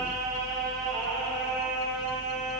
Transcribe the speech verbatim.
(no speech)